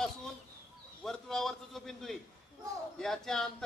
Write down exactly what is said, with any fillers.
पासून वर्तुळावरचा जो बिंदू आहे याच्या अंतर